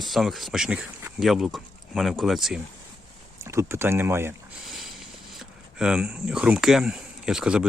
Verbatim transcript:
З самих смачних яблук у мене в колекції. Тут питань немає. Хрумке, я б сказав,